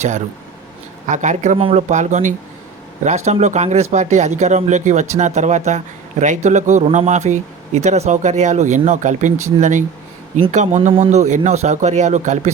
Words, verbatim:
ఇచ్చారు. ఆ కార్యక్రమంలో పాల్గొని రాష్ట్రంలో కాంగ్రెస్ పార్టీ అధికారంలోకి వచ్చిన తర్వాత రైతులకు రుణమాఫీ, ఇతర సౌకర్యాలు ఎన్నో కల్పించిందని, ఇంకా ముందు ముందు ఎన్నో సౌకర్యాలు కల్పి